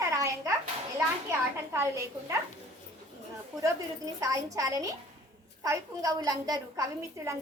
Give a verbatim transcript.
నిరంతరాయంగా ఎలాంటి ఆటంకాలు లేకుండా పురోభివృద్ధిని సాధించాలని కవి పుంగవులందరూ కవి మిత్రులందరూ